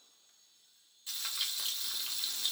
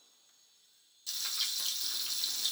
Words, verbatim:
(no speech)